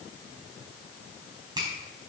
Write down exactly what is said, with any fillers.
(no speech)